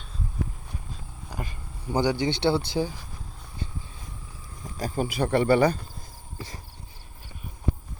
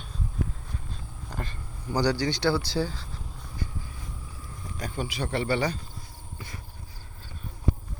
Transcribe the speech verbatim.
আর মজার জিনিসটা হচ্ছে এখন সকালবেলা